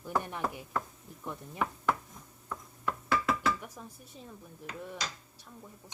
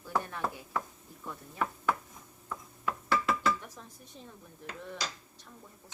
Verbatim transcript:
은은하게 있거든요. 인덕션 쓰시는 분들은 참고해보세요.